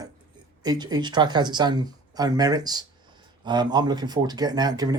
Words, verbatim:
each each track has its own own merits. Um, I'm looking forward to getting out, giving it